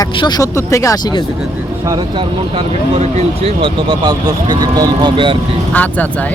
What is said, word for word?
একশো সত্তর থেকে আশি কেজি, সাড়ে চার মন টার্গেট করে কিনছি, হয়তো বা পাঁচ দশ কেজি কম হবে আর কি। আচ্ছা আচ্ছা।